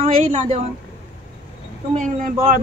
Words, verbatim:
यही ला दो तुम्हें